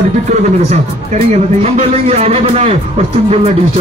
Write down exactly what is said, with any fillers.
Repeat करोगे मेरे साथ? करेंगे, बताइए। हम बोलेंगे आवा बनाओ और तुम बोलना डिजिटल।